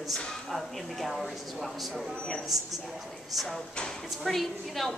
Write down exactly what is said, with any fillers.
Uh, in the galleries as well. So yes, exactly. So it's pretty, you know.